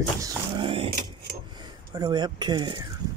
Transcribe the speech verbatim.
This way. What are we up to?